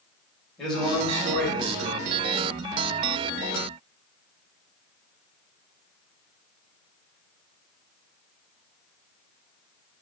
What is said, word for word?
It is a long story, this story.